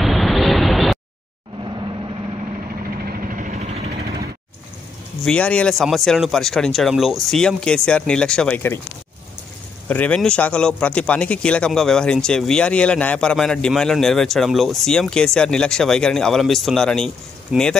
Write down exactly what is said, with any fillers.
వీఆర్ఏల సమస్యలను పరిష్కరించడంలో సీఎం కేసీఆర్ నిర్లక్ష్య వైఖరి. రెవెన్యూ శాఖలో ప్రతి పనికి కీలకంగా వ్యవహరించే వీఆర్ఏల న్యాయపరమైన డిమాండ్లను నెరవేర్చడంలో సీఎం కేసీఆర్ నిర్లక్ష్య వైఖరిని అవలంబిస్తున్నారని నేత